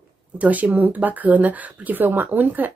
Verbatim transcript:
Então, eu achei muito bacana, porque foi uma única